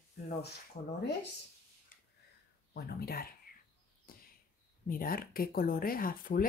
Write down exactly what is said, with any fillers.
los colores. Bueno, mirar. Mirar qué colores azules